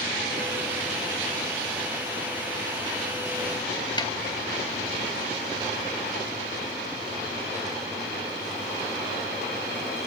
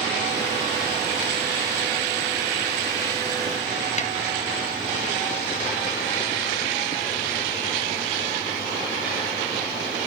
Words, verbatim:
(no speech)